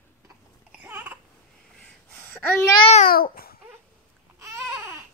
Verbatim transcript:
Oh no!